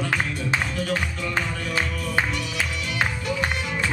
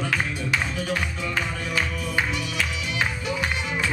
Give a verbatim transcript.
Cuando yo entro al barrio